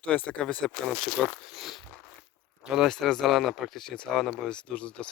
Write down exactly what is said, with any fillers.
to jest taka wysepka na przykład. Ona jest teraz zalana praktycznie cała, no bo jest dużo, dosyć